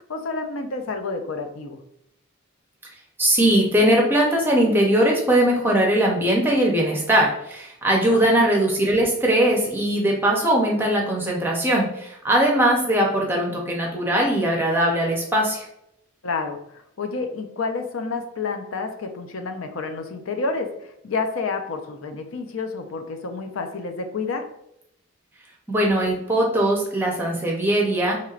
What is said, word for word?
¿O solamente es algo decorativo? Sí, tener plantas en interiores puede mejorar el ambiente y el bienestar. Ayudan a reducir el estrés y de paso aumentan la concentración, además de aportar un toque natural y agradable al espacio. Claro. Oye, ¿y cuáles son las plantas que funcionan mejor en los interiores? Ya sea por sus beneficios o porque son muy fáciles de cuidar. Bueno, el potos, la sansevieria